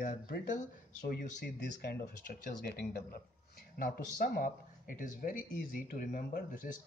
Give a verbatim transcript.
they are brittle, so you see these kind of structures getting developed. Now to sum up, it is very easy to remember this is